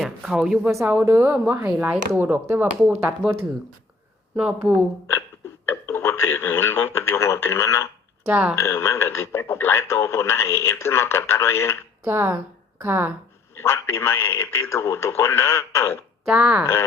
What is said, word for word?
เนี่ยเขาอยู่บ่เซาเด้อบ่ให้หลายตัวดอกแต่ว่าปูตัดบ่ถูกเนาะปูแต่ปูบ่ถูกมันบ่เป็นอยู่หัวเป็นมันเนาะจ้าเออมันก็สิไปตัดหลายตัวพุ่นนะให้เอ็มขึ้นมาก็ตัดไว้เองจ้าค่ะวัดปีใหม่ให้พี่ตัวหูตัวคนเด้อจ้า